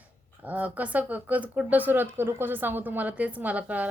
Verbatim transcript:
कसं क कुठं सुरुवात करू, कसं सांगू तुम्हाला तेच मला कळालं.